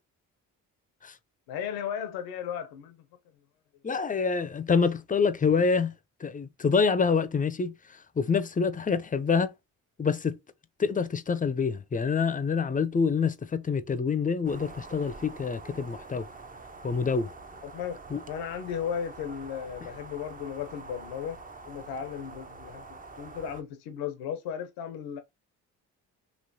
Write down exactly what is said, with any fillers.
ما هي الهوايه لتضييع الوقت، ما انت مفكر ان هو ليه؟ لا هي- انت لما تختار لك هواية ت- تضيع بها وقت ماشي، وفي نفس الوقت حاجة تحبها وبس ت- تقدر تشتغل بيها. يعني انا اللي انا عملته ان انا استفدت من التدوين ده وقدرت اشتغل فيه ككاتب محتوى ومدون. طب ما و- ما انا عندي هوايه ال... بحب برضه لغات البرمجه ومتعلم ب- بحب كنت عامل في السي بلس بلس، وعرفت اعمل